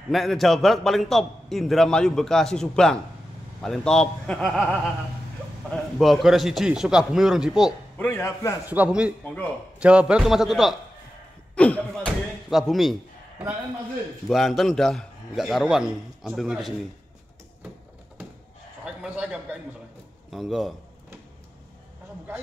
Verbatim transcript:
Nek Jawa Barat paling top Indramayu, Bekasi, Subang. Paling top. Bogor siji, Sukabumi urung jipuk. Urung ya, blas. Sukabumi. Monggo. Jawa Barat cuma satu tok. Sukabumi. Banten udah enggak karuan ambil di sini. Soalnya kemarin saya enggak bukain masalahnya. Monggo.